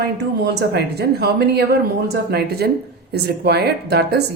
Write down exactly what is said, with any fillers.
zero point two moles of hydrogen. How many ever moles of nitrogen is required? That is